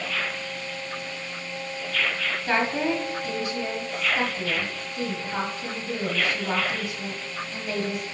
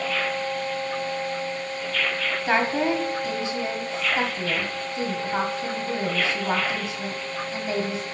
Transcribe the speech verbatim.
Carter, Asian, Shakir, three, approximately related to Washington and ladies